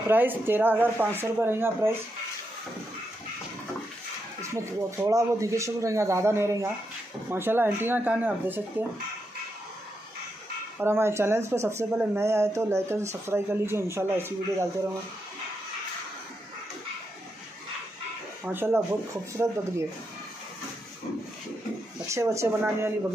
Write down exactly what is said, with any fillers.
Price तेरह हज़ार पाँच सौ रुपये रहेगा प्राइस। इसमें थोड़ा बहुत दिखेशो रहेगा, ज़्यादा नहीं रहेगा माशाल्लाह। एंटीना कान है आप देख सकते हैं। और हमारे चैनल पे सबसे पहले नए आए तो लाइक एंड सब्सक्राइब कर लीजिए, इंशाल्लाह ऐसी वीडियो डालते रहूँगा। माशाल्लाह बहुत खूबसूरत बकरी है, अच्छे बच्चे बनाने वाली बकरी।